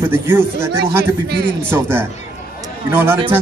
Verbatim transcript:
for the youth so that they don't have to be beating themselves that. You know, a lot of times